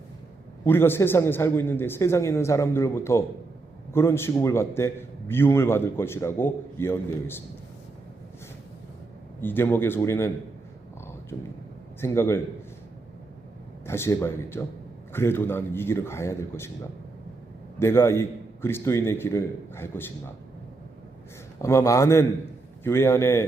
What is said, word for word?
우리가 세상에 살고 있는데 세상에 있는 사람들로부터 그런 취급을 받되 미움을 받을 것이라고 예언되어 있습니다. 이 대목에서 우리는 좀 생각을 다시 해봐야겠죠. 그래도 나는 이 길을 가야 될 것인가? 내가 이 그리스도인의 길을 갈 것인가? 아마 많은 교회 안에